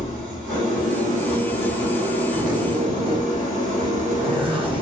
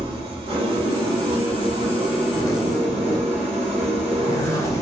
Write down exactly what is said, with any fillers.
(no speech)